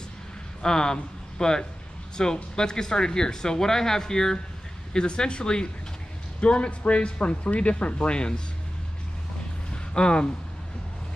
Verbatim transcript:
Um, but so let's get started here. So what I have here is essentially dormant sprays from three different brands. Um,